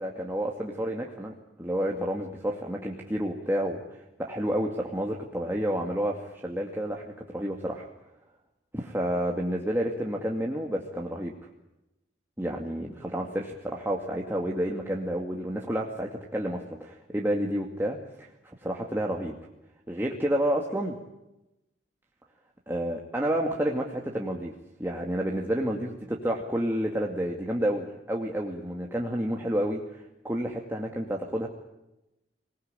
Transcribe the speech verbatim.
لا كان هو اصلا بيصور هناك فنان، اللي هو انت رامز بيصور في اماكن كتير وبتاع و... لا حلو قوي بصراحه، المناظر كانت طبيعيه وعملوها في شلال كده، لا حاجه كانت رهيبه بصراحه. فبالنسبه لي عرفت المكان منه، بس كان رهيب يعني. دخلت عملت سيرش بصراحه وساعتها وايه ده ايه المكان ده، والناس كلها ساعتها تتكلم اصلا ايه بالي دي وبتاع، فبصراحه طلع رهيب. غير كده بقى اصلا آه، انا بقى مختلف معاك في حته المالديف. يعني انا بالنسبه لي المالديف دي تطرح كل ثلاث دقايق، دي جامده قوي قوي قوي، مكان هاني مون حلو قوي، كل حته هناك انت هتاخدها